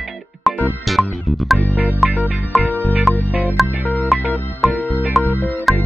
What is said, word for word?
(no speech)